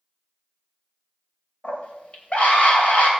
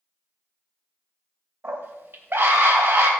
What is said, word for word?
(no speech)